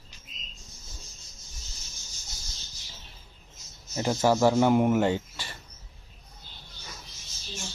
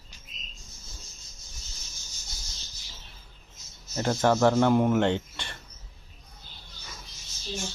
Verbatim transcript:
এটা চাঁদার না মুনলাইট?